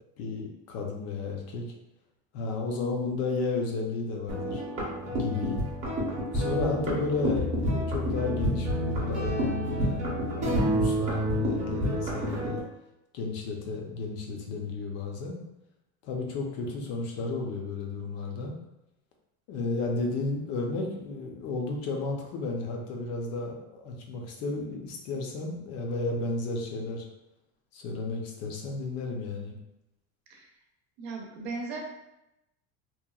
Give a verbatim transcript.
bir kadın veya erkek. Ha, o zaman bunda Y özelliği de vardır gibi. Sonra hatta böyle çok daha geniş kurslar genişlete, genişletilebiliyor bazen. Tabii çok kötü sonuçları oluyor böyle durumlarda. Ee, yani dediğin örnek e, oldukça mantıklı bence. Hatta biraz daha açmak ister, istersen veya benzer şeyler söylemek istersen dinlerim yani. Ya benzer